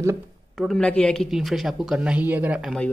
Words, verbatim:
मतलब टोटल मिला के यह है कि क्लीन फ्रेश आपको करना ही है अगर आप एम आई